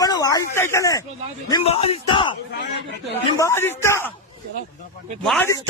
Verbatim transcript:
వాదిస్తా ఇట్లనే మేము వాదిస్తా మేము వాదిస్తా వాదిస్తా